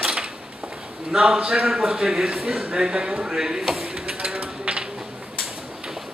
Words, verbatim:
Now, the second question is, is bank account really